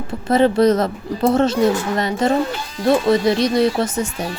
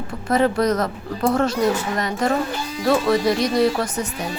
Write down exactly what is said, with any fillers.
Перебила погружним блендером до однорідної консистенції.